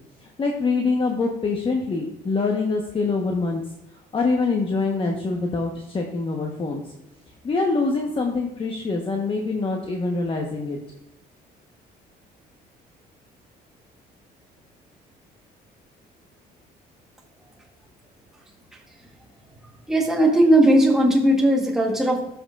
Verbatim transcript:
like reading a book patiently, learning a skill over months, or even enjoying nature without checking our phones. We are losing something precious and maybe not even realizing it. Yes, and I think the major contributor is the culture of